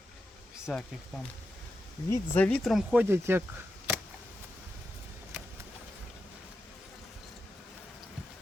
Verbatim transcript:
всяких там. Від, за вітром ходять як...